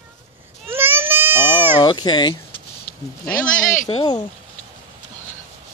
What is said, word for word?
Mama! Oh, okay. Hey, oh, Phil.